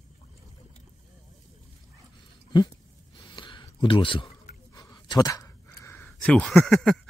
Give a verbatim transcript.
응? 어디로 갔어? 잡았다. 새우.